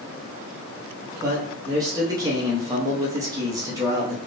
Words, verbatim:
But there stood the king and fumbled with his keys to draw out the